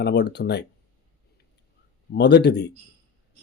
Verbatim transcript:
కనబడుతున్నాయి. మొదటిది